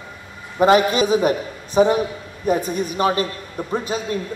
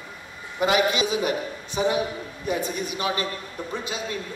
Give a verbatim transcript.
When I came, isn't it? Suddenly, yeah, it's, he's nodding. The bridge has been